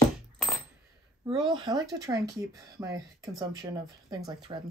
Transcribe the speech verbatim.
rule. I like to try and keep my consumption of things like thread and